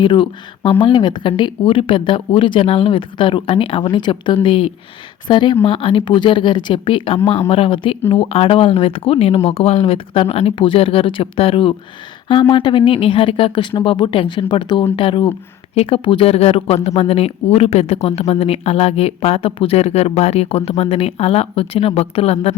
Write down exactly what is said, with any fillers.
మీరు మమ్మల్ని వెతకండి, ఊరి పెద్ద ఊరి జనాలను వెతుకుతారు అని అవని చెప్తుంది. సరే అమ్మా అని పూజారి గారు చెప్పి, అమ్మ అమరావతి నువ్వు ఆడవాళ్ళని వెతుకు, నేను మగవాళ్ళని వెతుకుతాను అని పూజారి గారు చెప్తారు. ఆ మాట విని నిహారిక కృష్ణబాబు టెన్షన్ పడుతూ ఉంటారు. ఇక పూజారి గారు కొంతమందిని, ఊరి పెద్ద కొంతమందిని, అలాగే పాత పూజారి గారు భార్య కొంతమందిని, అలా వచ్చిన భక్తులందరినీ